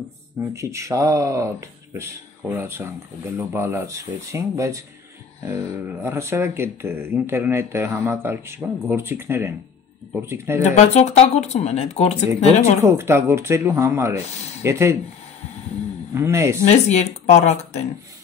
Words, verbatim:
մի քիչ շատ խորացանք, գլոբալացվեցինք, բայց առհասարակ այդ ինտերնետը համակարգիչ բան գործիքներ են, գործիքները բայց օգտագործում են այդ գործիքները, գործիքը օգտագործելու համար է, եթե ունես մեզ երկպառակտ են,